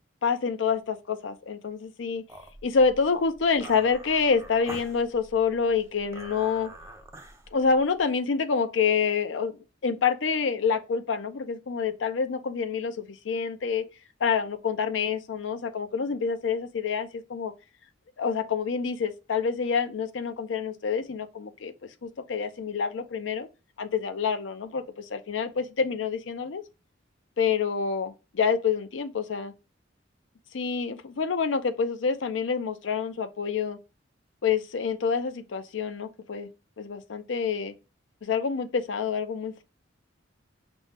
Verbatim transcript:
pasen todas estas cosas. Entonces sí, y sobre todo justo el saber que está viviendo eso solo y que no, o sea, uno también siente como que, o en parte la culpa, ¿no? Porque es como de tal vez no confía en mí lo suficiente para no contarme eso, ¿no? O sea, como que uno se empieza a hacer esas ideas y es como, o sea, como bien dices, tal vez ella no es que no confiara en ustedes, sino como que pues justo quería asimilarlo primero antes de hablarlo, ¿no? Porque pues al final pues sí terminó diciéndoles, pero ya después de un tiempo, o sea, sí, fu- fue lo bueno que pues ustedes también les mostraron su apoyo pues en toda esa situación, ¿no? Que fue pues bastante, pues algo muy pesado, algo muy